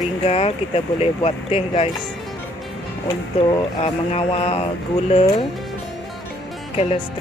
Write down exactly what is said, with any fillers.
Hingga kita boleh buat teh guys, untuk uh, mengawal gula, kolesterol.